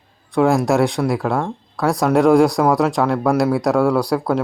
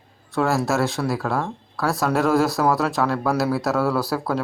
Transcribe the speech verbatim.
చూడండి ఎంత రష్ ఉంది ఇక్కడ. కానీ సండే రోజు వస్తే మాత్రం చాలా ఇబ్బంది. మిగతా రోజుల్లో వస్తే కొంచెం